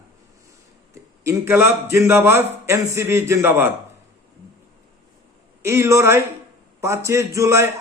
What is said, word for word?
ইনকালাব জিন্দাবাদ, এনসিপি জিন্দাবাদ। এই লড়াই পাঁচই জুলাই